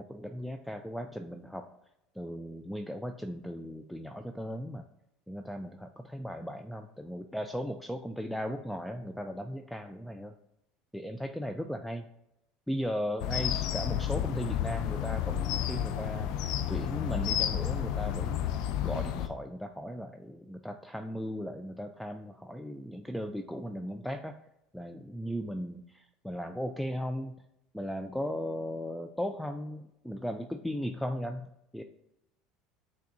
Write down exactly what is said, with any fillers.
vẫn đánh giá cao cái quá trình mình học, từ nguyên cả quá trình từ từ nhỏ cho tới lớn mà. Thì người ta mình có thấy bài bản không? Tại vì đa số một số công ty đa quốc ngoài á, người ta là đánh giá cao những này hơn. Thì em thấy cái này rất là hay. Bây giờ ngay cả một số công ty Việt Nam người ta còn khi người ta tuyển mình đi chăng nữa, người ta vẫn gọi điện thoại, người ta hỏi lại, người ta tham mưu lại, người ta tham hỏi những cái đơn vị cũ mình đang công tác á, là như mình mình làm có ok không, mình làm có tốt không, mình làm cái chuyên nghiệp không vậy anh? Vậy